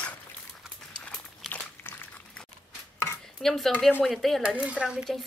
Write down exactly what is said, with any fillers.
nhom sương viên mua nhà tây là liên trang đi tranh